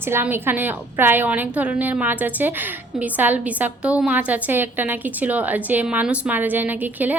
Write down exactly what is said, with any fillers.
ছিলাম। এখানে প্রায় অনেক ধরনের মাছ আছে, বিশাল বিষাক্তও মাছ আছে। একটা নাকি ছিল যে মানুষ মারা যায় নাকি খেলে,